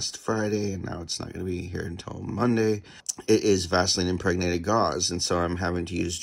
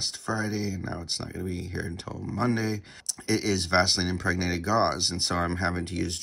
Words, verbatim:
Friday, and now it's not going to be here until Monday. It is Vaseline impregnated gauze, and so I'm having to use